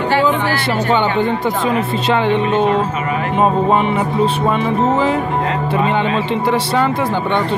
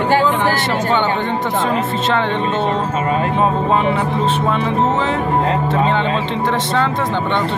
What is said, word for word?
Siamo qua alla presentazione ufficiale dello nuovo OnePlus One due, terminale molto interessante, Snapdragon